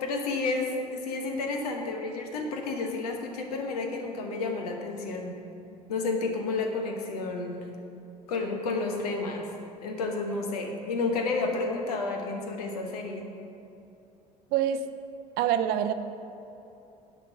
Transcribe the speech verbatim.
Pero sí es, sí es interesante Bridgerton porque yo sí la escuché, pero mira que nunca me llamó la atención. No sentí como la conexión con, con los temas. Entonces no sé. Y nunca le había preguntado a alguien sobre esa serie. Pues, a ver, la verdad.